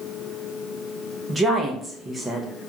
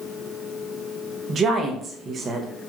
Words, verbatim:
"Giants," he said.